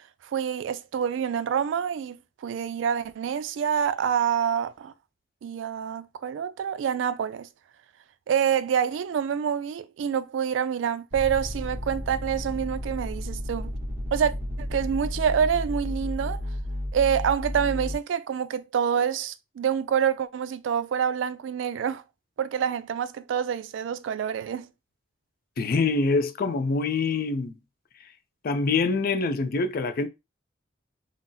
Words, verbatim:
Fui, estuve viviendo en Roma y pude ir a Venecia a, y a ¿cuál otro? Y a Nápoles. Eh, de ahí no me moví y no pude ir a Milán, pero sí me cuentan eso mismo que me dices tú. O sea, que es muy chévere, es muy lindo, eh, aunque también me dicen que como que todo es de un color, como si todo fuera blanco y negro, porque la gente más que todo se dice dos colores. Sí, es como muy, también en el sentido de que la gente